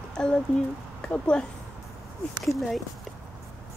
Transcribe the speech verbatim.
I love you. God bless. Good night.